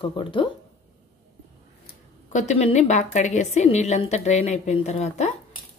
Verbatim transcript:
కొకూడదు. కొత్తిమీరని బాగా కడిగేసి నీళ్ళంతా డ్రైన్ అయిపోయిన తర్వాత